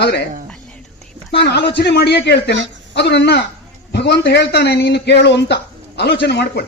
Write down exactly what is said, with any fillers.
ಆದ್ರೆ ನಾನು ಆಲೋಚನೆ ಮಾಡಿಯೇ ಕೇಳ್ತೇನೆ. ಅದು ನನ್ನ ಭಗವಂತ ಹೇಳ್ತಾನೆ ನೀನು ಕೇಳು ಅಂತ ಆಲೋಚನೆ ಮಾಡ್ಕೊಳ್ಳಿ.